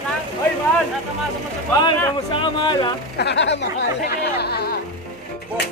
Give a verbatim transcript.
Hoy, Mahal! Mahal, kamusta ka, Mahal, ha? Mahal.